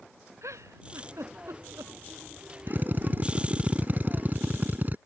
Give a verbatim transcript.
(no speech)